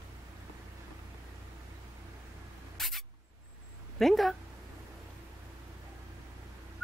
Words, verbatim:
Venga.